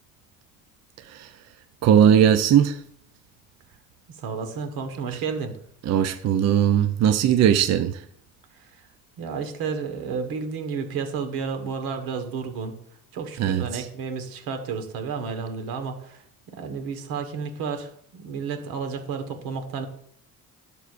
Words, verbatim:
Kolay gelsin. Sağ olasın komşum, hoş geldin. Hoş buldum. Nasıl gidiyor işlerin? Ya işler e, bildiğin gibi piyasa bir ara, bu aralar biraz durgun. Çok şükür hani Evet. ekmeğimizi çıkartıyoruz tabii ama elhamdülillah, ama yani bir sakinlik var. Millet alacakları toplamaktan